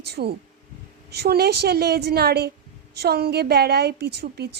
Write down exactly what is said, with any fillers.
কিছু শুনে সে লেজ নাড়ে, সঙ্গে বেড়ায় পিছু পিছু।